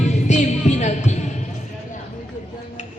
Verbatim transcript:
Team penalty.